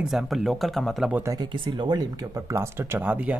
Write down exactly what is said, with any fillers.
example local का मतलब होता है कि किसी लोअर लिम्ब के ऊपर प्लास्टर चढ़ा दिया